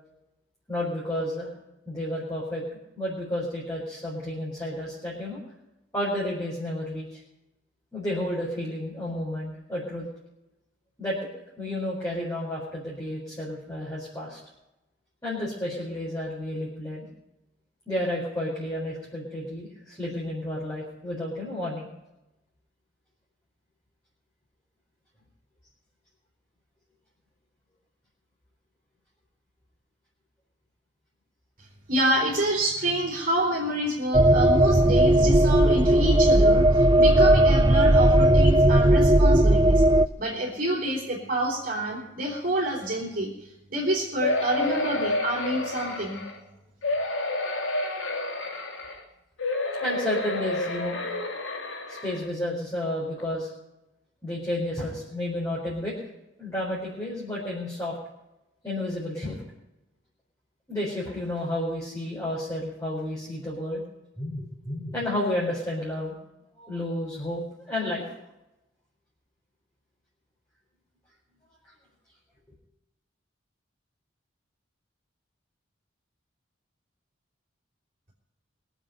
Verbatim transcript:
not because they were perfect, but because they touch something inside us that, you know, ordinary days never reach. They hold a feeling, a moment, a truth that we, you know, carry long after the day itself uh, has passed. And the special days are really planned. They arrive quietly, unexpectedly, slipping into our life without, you know, warning. Yeah, it's a strange how memories work. Uh, most days dissolve into each other, becoming a blur of routines and responsibilities. But a few days they pause time, they hold us gently. They whisper, "I remember me, I mean something." And certain days, you know, stays with us uh, because they changes us. Maybe not in big, dramatic ways, but in soft, invisible shift. They shift, you know, how we see ourselves, how we see the world, and how we understand love, lose, hope, and life.